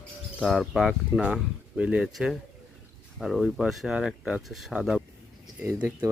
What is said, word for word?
তার পাখনা মিলিয়েছে। আর ওই পাশে আর একটা আছে সাদা, এই দেখতে